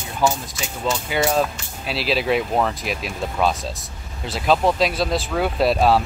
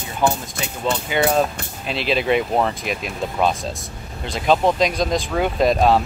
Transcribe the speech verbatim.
your home is taken well care of, and you get a great warranty at the end of the process. There's a couple of things on this roof that um,